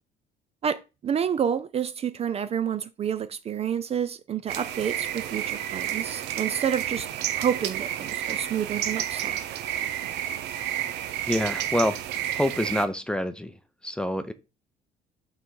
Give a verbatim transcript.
But the main goal is to turn everyone's real experiences into updates for future plans instead of just hoping that things go smoother the next time. Yeah, well, hope is not a strategy. So